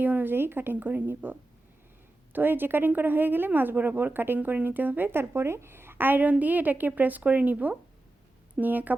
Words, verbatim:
এই অনুযায়ী কাটিং করে নিব। তো এই যে কাটিং করা হয়ে গেলে মাছ বরাবর কাটিং করে নিতে হবে। তারপরে আয়রন দিয়ে এটাকে প্রেস করে নিব, নিয়ে